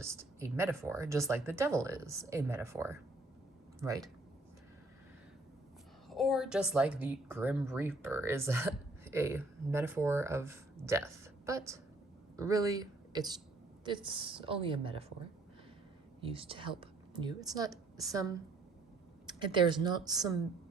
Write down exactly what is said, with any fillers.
just a metaphor, just like the devil is a metaphor, right? Or just like the Grim Reaper is a, a metaphor of death. But really, it's it's only a metaphor used to help you. It's not some, if there's not some